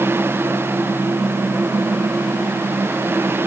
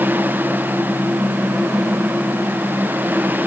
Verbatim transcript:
(no speech)